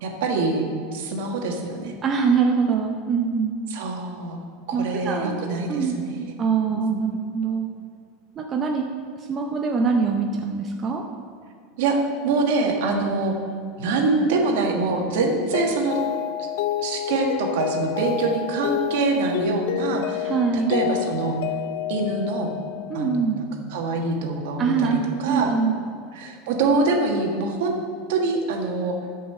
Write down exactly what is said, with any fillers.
やっぱりスマホですよね。ああ、なるほど。うんうん。そう、ま、普これ良く段ないですうん。ね。ああ、なるほど。なんか何スマホでは何を見ちゃうんですか？いや、もうね、あの、なんでもない、もう全然その、し試験とかその勉強に関係ないような、はい。例えばその、犬の、うんうあの、なんん。か可愛い動画を見たりああ、とか、うんうん。もうどうでもいい、もうほんとにあの